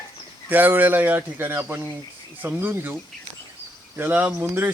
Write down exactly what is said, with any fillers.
त्यावेळेला या ठिकाणी आपण समजून घेऊ. याला मुंद्रे